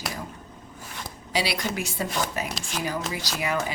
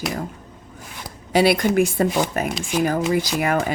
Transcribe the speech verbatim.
you. And it could be simple things, you know, reaching out and